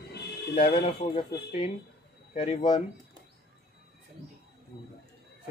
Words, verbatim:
eleven और four का fifteen, carry one,